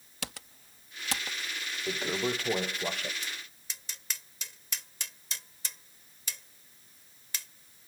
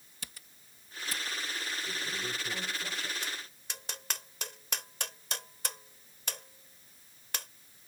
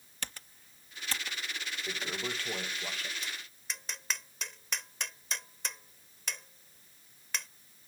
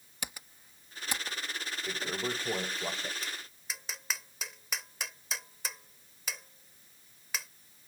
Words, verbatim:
The Gerber Toy Flusher.